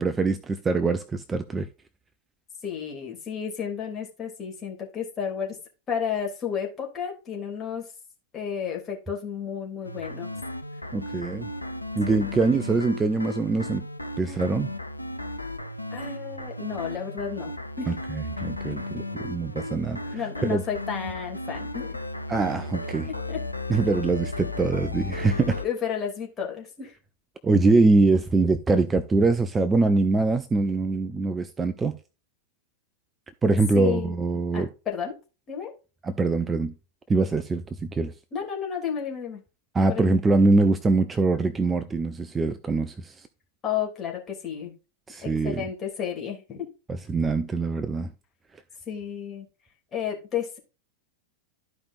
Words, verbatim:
preferiste Star Wars que Star Trek. Sí, sí, siendo honesta, sí, siento que Star Wars para su época tiene unos eh, efectos muy, muy buenos. Ok. ¿En qué, qué año, sabes en qué año más o menos empezaron? Ah, no, la verdad no. Ok, ok, ok, no pasa nada. No, no, Pero, no soy tan fan, ah, ok. Pero las viste todas, dije. pero las vi todas. Oye, y este, y de caricaturas, o sea, bueno, animadas, ¿no, no, no ves tanto? Por Sí. Ah, ejemplo, perdón, dime. ah, perdón, perdón, te ibas a decir tú si quieres. No, no, no, no, dime, dime, dime. Ah, Por por ejemplo. ejemplo, a mí me gusta mucho Ricky Morty, no sé si conoces. Oh, claro que sí. Sí, Excelente serie. fascinante, la verdad. Sí. Eh, des-